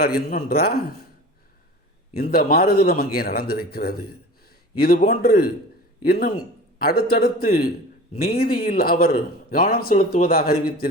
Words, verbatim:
இன்னொன்றா, இந்த மாறுதலும் அங்கே நடந்திருக்கிறது. இதுபோன்று இன்னும் அடுத்தடுத்து நீதியில் அவர் கவனம் செலுத்துவதாக அறிவித்திருக்கிறார்.